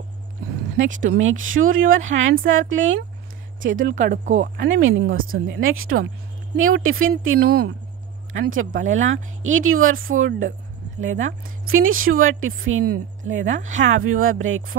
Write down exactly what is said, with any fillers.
Next make sure your hands are clean, చేతులు కడుక్కో అనే meaning వస్తుంది. నెక్స్ట్ నీవు టిఫిన్ తిను అని చెప్పాలి. ఎలా? ఈట్ యువర్ ఫుడ్ లేదా ఫినిష్ యువర్ టిఫిన్ లేదా హ్యావ్ యువర్ బ్రేక్ఫాస్ట్.